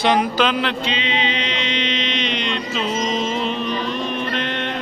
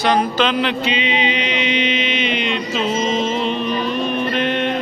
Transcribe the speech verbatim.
संतन की तू